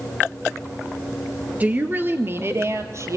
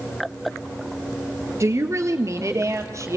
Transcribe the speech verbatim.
Do you really mean it, Aunt?